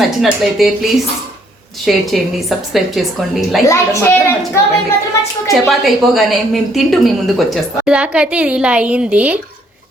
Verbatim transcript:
నచ్చినట్లయితే please share చేయండి, subscribe చేసుకోండి, లైక్ చేయడం. చపాతి అయిపోగానే మేము తింటూ మీ ముందుకు వచ్చేస్తాం. దాకా అయితే ఇది ఇలా అయింది.